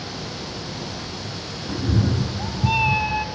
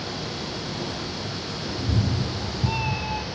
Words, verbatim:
(no speech)